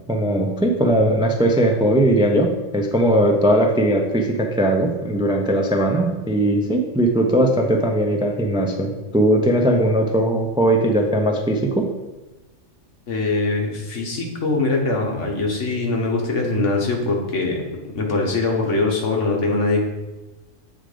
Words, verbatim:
Como, sí, como una especie de hobby, diría yo. Es como toda la actividad física que hago durante la semana. Y sí, disfruto bastante también ir al gimnasio. ¿Tú tienes algún otro hobby que ya sea más físico? Eh, físico, mira que ah, yo sí no me gusta ir al gimnasio porque me parece ir aburrido solo, no tengo nadie